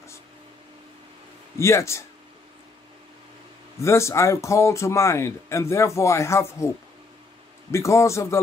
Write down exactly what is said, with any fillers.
Yet, this I call to mind, and therefore I have hope, because of the